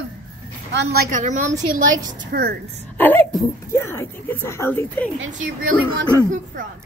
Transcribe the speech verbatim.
Unlike other moms, she likes turds. I like poop. Yeah, I think it's a healthy thing. And she really wants a poop frog.